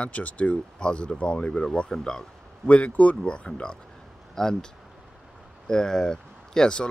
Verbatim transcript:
can't just do positive only with a working dog, with a good working dog. And uh, yeah, so